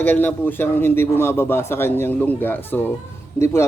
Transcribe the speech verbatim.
Tagal na po siyang hindi bumababa sa kanyang lungga, so hindi po